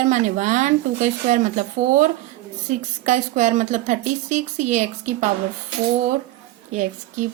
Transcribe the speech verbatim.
माने one, to का square मतलब फोर, सिक्स का स्क्वायर मतलब थर्टी सिक्स, ये एक्स की पावर फोर, ये एक्स की